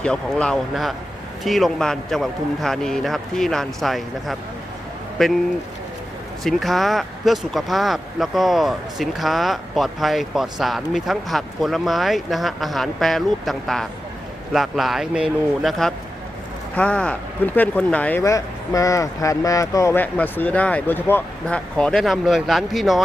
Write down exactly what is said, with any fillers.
เขียวของเรานะฮะที่โรงพยาบาลจังหวัดปทุมธานีนะครับที่ลานไซนะครับเป็นสินค้าเพื่อสุขภาพแล้วก็สินค้าปลอดภัยปลอดสารมีทั้งผักผลไม้นะฮะอาหารแปรรูปต่างๆหลากหลายเมนูนะครับถ้าเพื่อนๆคนไหนแวะมาผ่านมาก็แวะมาซื้อได้โดยเฉพาะนะฮะขอแนะนำเลยร้านพี่น้อย